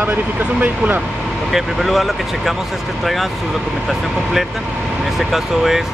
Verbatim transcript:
La verificación vehicular. Ok, en primer lugar lo que checamos es que traigan su documentación completa. En este caso es